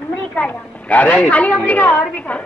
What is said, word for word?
America जाऊंगी। अरे खाली अमेरिका और भी